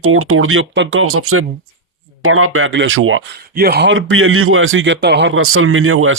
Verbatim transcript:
तोड़ तोड़ दी, अब तक का सबसे बड़ा बैकलैश हुआ। ये हर पीएलई को ऐसे ही कहता, हर रसल मेनिया को ऐसे